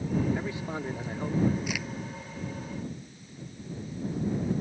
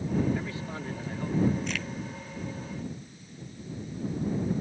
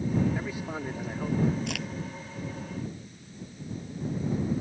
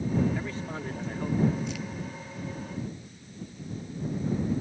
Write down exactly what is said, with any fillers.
I responded as I hoped.